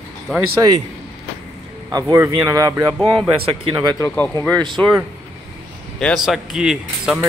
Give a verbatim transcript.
Então é isso aí. A Vorvinha vai abrir a bomba. Essa aqui nós vai trocar o conversor. Essa aqui, essa